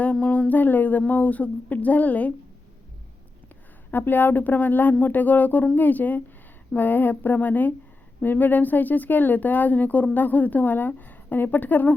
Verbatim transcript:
मळून झालं, एकदम मऊसूद पीठ झालेलं आहे. आपल्या आवडीप्रमाणे लहान मोठे गोळे करून घ्यायचे. बघा ह्याप्रमाणे मी मिडियम साईजचेच केले, तर अजूनही करून दाखवते तुम्हाला. आणि पटकन